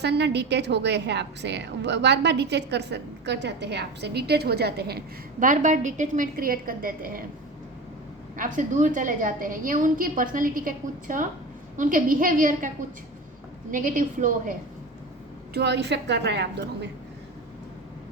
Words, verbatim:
ना डिटैच हो गए हैं आपसे, बार बार डिटैच कर कर जाते हैं आपसे, डिटैच हो जाते हैं, बार बार डिटैचमेंट क्रिएट कर देते हैं, आपसे दूर चले जाते हैं। ये उनकी पर्सनालिटी का कुछ, उनके बिहेवियर का कुछ नेगेटिव फ्लो है जो इफेक्ट कर रहा है आप दोनों में।